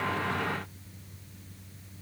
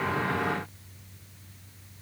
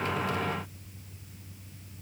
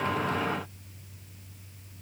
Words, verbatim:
(no speech)